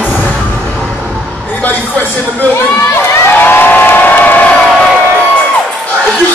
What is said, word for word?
Anybody fresh in the building?